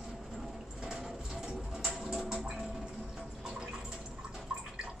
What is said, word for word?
(no speech)